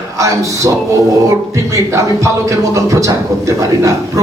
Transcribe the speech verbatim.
I am so timid, আমি ফালকের মতন প্রচার করতে পারি না।